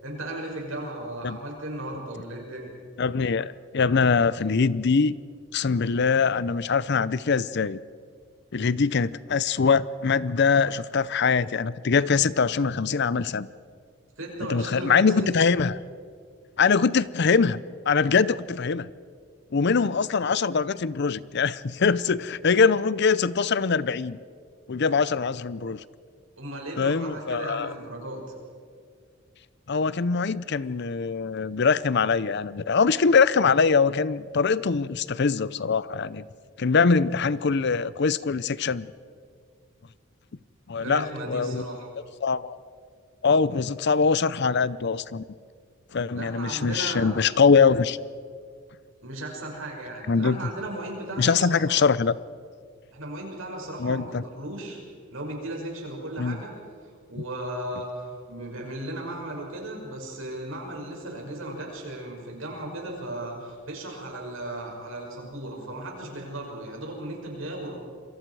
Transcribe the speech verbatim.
انت عامل ايه في الجامعة يا وعملت ايه النهاردة ولا ايه الدنيا؟ يا ابني يا ابني انا في الهيت دي، اقسم بالله انا مش عارف انا عديت فيها ازاي. الهيت دي كانت اسوأ ماده شفتها في حياتي. انا كنت جايب فيها ستة وعشرين من خمسين اعمال سنه. انت متخيل؟ ستة وعشرين من مع اني كنت خمسين. فاهمها. انا كنت فاهمها، انا بجد كنت فاهمها. ومنهم اصلا عشر درجات في البروجكت يعني. هي كان المفروض جايب ستاشر من اربعين وجايب عشرة من عشرة في البروجكت. امال ليه فاهم؟ مقررك كده يا عم في الدرجات؟ هو كان معيد، كان آه، بيرخم عليا. انا هو مش كان بيرخم عليا، هو كان طريقته مستفزه بصراحه يعني. كان بيعمل امتحان كل كويز كل سيكشن. ولا رخمة دي و- الصراحة. وكويزاته صعبه. اه وكويزاته صعبه، هو شرحه على قده اصلا. فاهم لا يعني؟ مش مش عندنا مش قوي قوي في الشرح. مش احسن حاجة يعني. لا احنا عندنا المعيد مش بتاعنا احسن حاجه في الشرح، لا. احنا المعيد بتاعنا الصراحة ما وانت. بنحضرلوش، ان هو بيدينا سيكشن وكل مم. حاجة، وبيعمل لنا معمل وكده. بس المعمل لسه الأجهزة ما جاتش في الجامعة وكده، فبيشرح على ال- على السبورة، فمحدش بيحضر له، يا دوبك بنكتب غياب ونخرج.